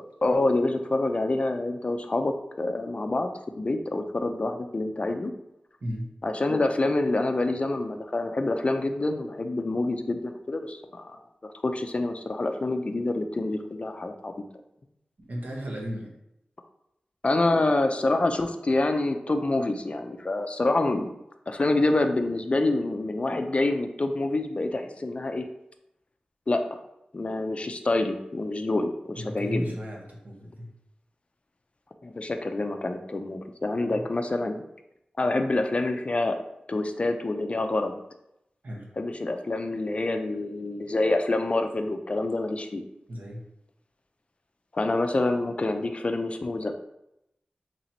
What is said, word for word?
آه، دي باشا اتفرّج عليها أنت وأصحابك مع بعض في البيت أو اتفرّج لوحدك اللي أنت عايزه، إمم. عشان الأفلام اللي أنا بقى لي زمن ما دخ أنا باحب الأفلام جدًا وباحب الmovies جدًا وكده، بس ما بادخلش سينما الصراحة، الأفلام الجديدة اللي بتنزل كلّها حاجات عبيطة. أنت أنهي على القديم يعني؟ أنا الصراحة شُفت يعني top movies يعني، فالصراحة م الأفلام الجديدة بقت بالنسبة لي من من واحد جاي من الtop movies بقيت أحس إنها إيه، لأ، ما مش ستايلي ومش ذوقي ومش ما كلمني هتعجبني. شوية عن الtop movies دي. يا باشا أكلمك عن الtop movies، عندك مثلًا أنا باحب الأفلام اللي فيها تويستات واللي ليها غرض، ما حلو. باحبش الأفلام اللي هي اللي زي أفلام مارفل والكلام ده ما ليش فيه. زي؟ فأنا مثلًا ممكن أدّيك فيلم اسمه ذا